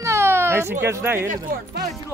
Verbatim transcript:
Aí você quer ajudar ele, velho.